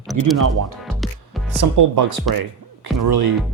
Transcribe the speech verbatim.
you do not want it. Simple bug spray can really